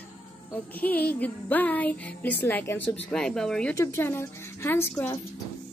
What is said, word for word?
Okay, goodbye. Please like and subscribe our YouTube channel, Hanscraft.